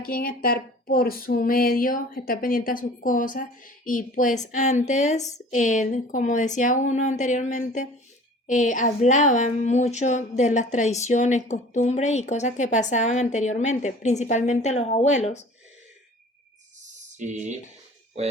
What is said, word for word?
quien estar por su medio, estar pendiente a sus cosas, y pues antes, eh, como decía uno anteriormente, eh, hablaban mucho de las tradiciones, costumbres y cosas que pasaban anteriormente, principalmente los abuelos. Sí,